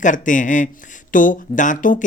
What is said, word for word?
करते हैं तो दांतों के